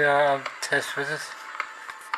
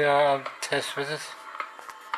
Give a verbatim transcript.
Yeah, I'll test with it.